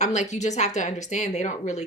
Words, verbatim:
I'm like, you just have to understand they don't really